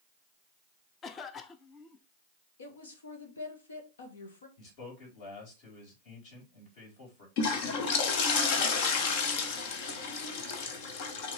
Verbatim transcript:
It was for the benefit of your friend. He spoke at last to his ancient and faithful friend.